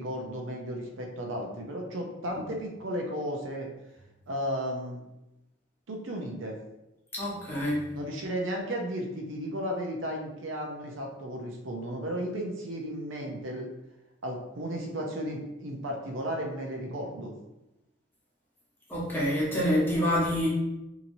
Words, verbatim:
ricordo meglio rispetto ad altri, però c'ho tante piccole cose, ehm, tutte unite. Ok. Non riuscirei neanche a dirti, ti dico la verità, in che anno esatto corrispondono, però i pensieri in mente, l- alcune situazioni in particolare me le ricordo. Ok, e te ne ti va di